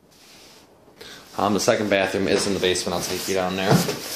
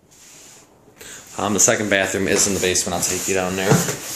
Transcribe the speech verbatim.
Um, the second bathroom is in the basement. I'll take you down there.